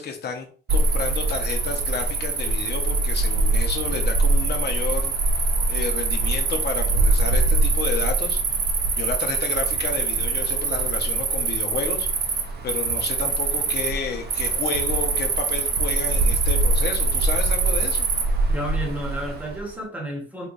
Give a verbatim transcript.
que están comprando tarjetas gráficas de video porque según eso les da como una mayor eh, rendimiento para procesar este tipo de datos. Yo la tarjeta gráfica de video yo siempre la relaciono con videojuegos, pero no sé tampoco qué, qué juego, qué papel juega en este proceso. ¿Tú sabes algo de eso? Gabriel, no, la verdad yo hasta en el fondo